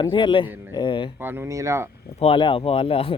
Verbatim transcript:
มันเพศเลยเออพอนู่นนี่แล้วพอแล้วพอแล้ว